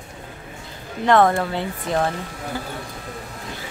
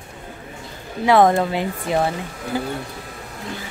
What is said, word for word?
No lo mencione.